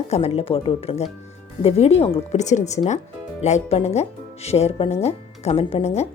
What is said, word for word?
கமெண்டில் போட்டு விட்ருங்க. இந்த வீடியோ உங்களுக்கு பிடிச்சிருந்துச்சுன்னா லைக் பண்ணுங்கள், ஷேர் பண்ணுங்கள், கமெண்ட் பண்ணுங்கள்.